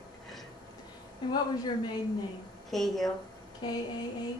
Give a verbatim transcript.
And what was your maiden name? Cahill. K A H